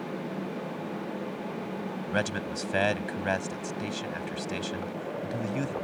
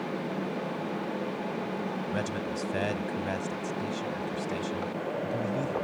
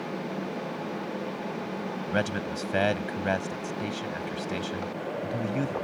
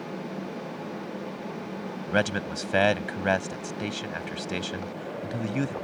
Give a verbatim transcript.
The regiment was fed and caressed at station after station until the youth